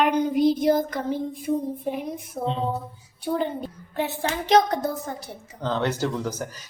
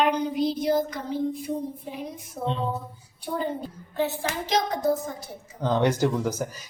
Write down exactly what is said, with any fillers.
and video coming soon friends. So చూడండి ప్రస్తుతానికి ఒక దోశ చేద్దాం. వెజిటబుల్ దోశ.